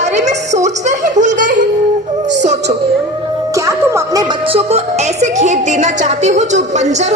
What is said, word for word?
बारे में सोचना ही भूल गए हैं। सोचो, क्या तुम अपने बच्चों को ऐसे खेत देना चाहते हो जो बंजर